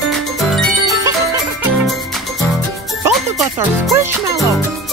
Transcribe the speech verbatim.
Both of us are Squishmallows.